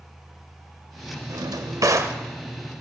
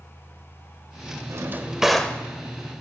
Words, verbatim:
(no speech)